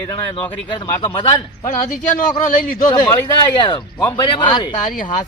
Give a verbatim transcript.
નોકરી કરે મારે તો મજા ને પણ હજી ક્યાં નોકરો લઈ લીધો છે મળી જાય યાર ફોર્મ ભર્યા પડે તારી હાથ